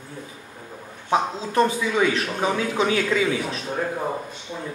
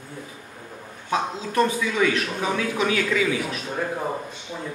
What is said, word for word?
Pa u tom stilu je išlo, kao nitko nije kriv ni zašto.